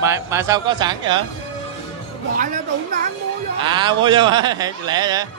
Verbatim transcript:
Mà mà sao có sẵn vậy? Gọi là tụi nó mua vô. À mua vô hả? Lẹ vậy.